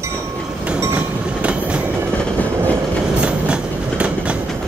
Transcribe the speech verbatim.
(no speech)